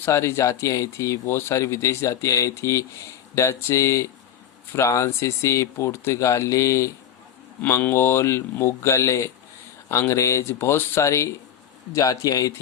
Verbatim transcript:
सारी जातियाँ आई थी, बहुत सारी विदेशी जातियाँ आई थी, डच, फ्रांसीसी, पुर्तगाली, मंगोल, मुगल, अंग्रेज, बहुत सारी जातियाँ आई थी।